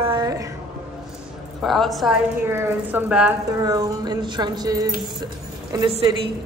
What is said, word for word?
Alright, we're outside here in some bathroom in the trenches in the city.